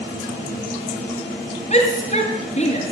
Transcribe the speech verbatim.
Mister Venus.